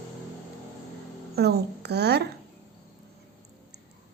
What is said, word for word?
lungker,